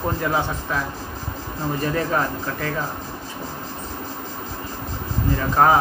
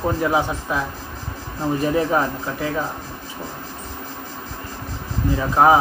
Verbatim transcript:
कौन जला सकता है? न वो जलेगा न कटेगा। निराकार